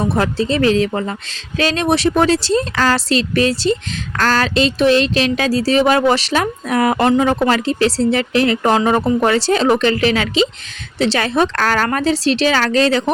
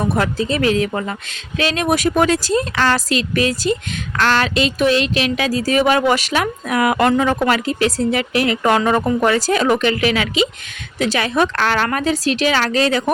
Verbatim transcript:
ঘর থেকে বেরিয়ে পড়লাম। ট্রেনে বসে পড়েছি আর সিট পেয়েছি। আর এই তো এই ট্রেনটা দ্বিতীয়বার বসলাম, অন্যরকম আর কি, প্যাসেঞ্জার ট্রেন একটু অন্যরকম করেছে, লোকাল ট্রেন আর কি। তো যাই হোক, আর আমাদের সিটের আগে দেখো